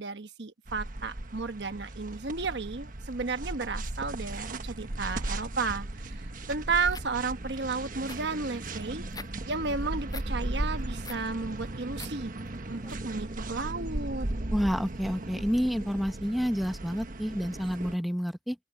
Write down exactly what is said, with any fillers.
dari si Fata Morgana ini sendiri sebenarnya berasal dari cerita Eropa tentang seorang peri laut Morgan Le Fay yang memang dipercaya bisa membuat ilusi untuk menipu pelaut. Wah, oke oke. Ini informasinya jelas banget sih dan sangat mudah dimengerti.